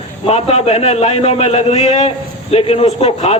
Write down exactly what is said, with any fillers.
माता बहनें लाइनों में लग रही है, लेकिन उसको खाद्य